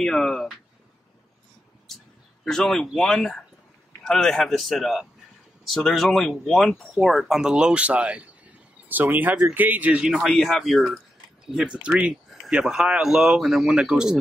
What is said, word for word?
Uh, there's only one, how do they have this set up? So there's only one port on the low side. So when you have your gauges, you know how you have your, you have the three, you have a high, a low, and then one that goes to the